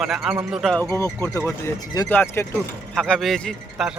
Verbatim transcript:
মানে আনন্দটা উপভোগ করতে করতে যাচ্ছি, যেহেতু আজকে একটু ফাঁকা পেয়েছি তার